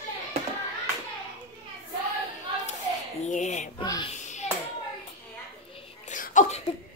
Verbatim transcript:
Yeah. Okay.